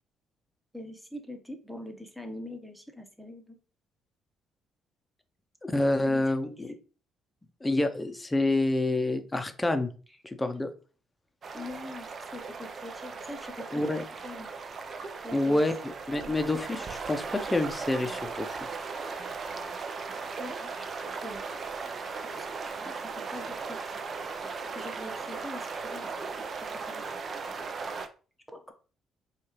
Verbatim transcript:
Il y a aussi le, dé- bon, le dessin animé, il y a aussi la série, non? Sur Euh, Netflix. il y a, c'est Arcane, tu parles de. Non, c'est ça que je veux dire. Ça, tu regardes Ouais, Arcane. La série, ouais, mais, mais Dofus, je pense pas qu'il y a une série sur Dofus. ouais. Bon, parce que je ne regarde pas beaucoup. Parce que je regarde la série, mais c'est pas beaucoup. Je crois que